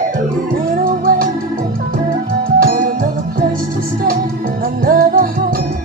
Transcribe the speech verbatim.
Went away on another place to stay, another home.